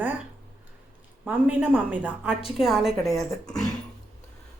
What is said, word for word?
மம்மினா mummy தான், ஆட்சிக்கு ஆளே கிடையாது.